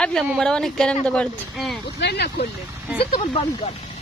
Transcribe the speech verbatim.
قبل ما مروان الكلام ده برضه. اه وطلعنا كلنا نزلت بالبنجر.